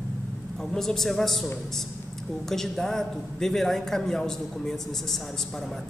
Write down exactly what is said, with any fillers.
Algumas observações. O candidato deverá encaminhar os documentos necessários para a matéria